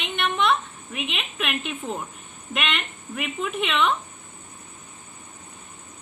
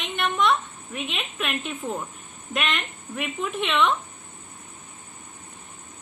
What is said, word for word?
number, we get twenty-four. Then we put here